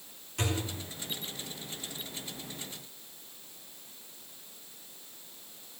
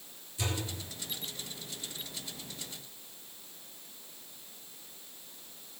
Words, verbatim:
(no speech)